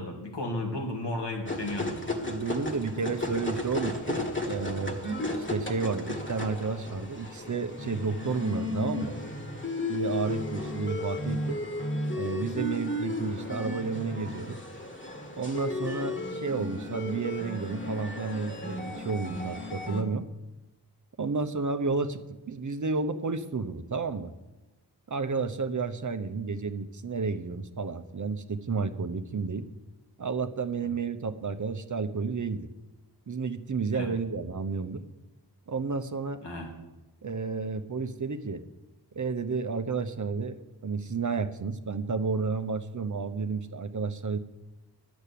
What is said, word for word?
Bir konuyu buldum mu oradan yükleniyor. Benim de bir kere şöyle bir şey olmuş. Ee, işte şey var, iki tane arkadaş vardı. İkisi de şey doktor bunlar, tamam mı? Biri Arif, biri Fatih'ti. Ee, biz de benim ikimiz işte arabanın önüne geçiyorduk. Ondan sonra şey olmuş, hadi bir yerlere gidelim falan filan bir şey oldu artık hatırlamıyorum. Ondan sonra abi yola çıktık. Biz, biz de yolda polis durduk, tamam mı? Arkadaşlar bir aşağı inelim, gecenin ikisi nereye gidiyoruz falan filan. İşte kim alkollü, kim değil. Allah'tan benim Mevlüt adlı arkadaş işte alkollü değildi. Bizim de gittiğimiz yer belli yani anlıyordur. Ondan sonra e, polis dedi ki, e dedi arkadaşlar dedi, hani siz ne ayaksınız? Ben tabii oradan başlıyorum abi dedim işte arkadaşlar